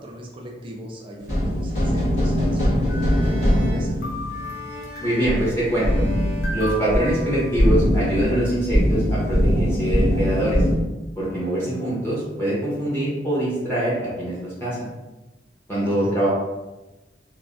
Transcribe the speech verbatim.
patrones colectivos, hay fenómenos insectos. Muy bien, pues te cuento. Los patrones colectivos ayudan a los insectos a protegerse de depredadores, porque moverse juntos puede confundir o distraer a quienes los cazan. Cuando trabajamos